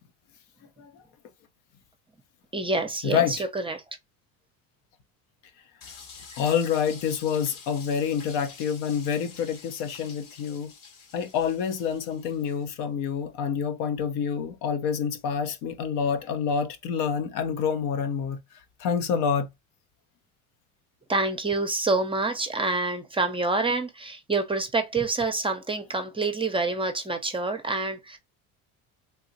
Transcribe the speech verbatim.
Yes, yes, Right. you're correct. All right, this was a very interactive and very productive session with you. I always learn something new from you, and your point of view always inspires me a lot, a lot to learn and grow more and more. Thanks a lot. Thank you so much. And from your end, your perspectives are something completely very much matured, and